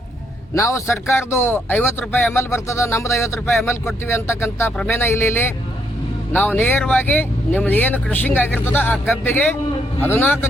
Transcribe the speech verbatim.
ನಾವು ಸರ್ಕಾರದ್ದು ಐವತ್ತು ರೂಪಾಯಿ ಎಮ್ ಎಲ್ ಬರ್ತದ, ನಮ್ಮದು ಐವತ್ತು ರೂಪಾಯಿ ಎಮ್ ಎಲ್ ಕೊಡ್ತೀವಿ ಅಂತಕ್ಕಂಥ ಪ್ರಮೇನ ಇಲ್ಲಿ ನಾವು ನೇರವಾಗಿ ನಿಮ್ದು ಏನು ಕೃಷಿಂಗ್ ಆಗಿರ್ತದ ಆ ಕಬ್ಬಿಗೆ ಹದಿನಾಲ್ಕು